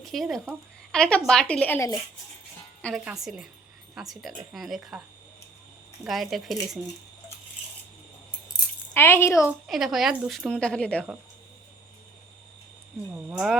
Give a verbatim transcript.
খেয়ে দেখো। আর একটা বাটিলে এলে লে আরে কাঁচিলে কাঁচিটালে হ্যাঁ দেখা গায়েটা ফেলিস নি। এ হিরো এই দেখো আর দুষ্টুমিটা খালি দেখো। বাবা